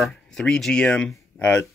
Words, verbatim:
three G M uh,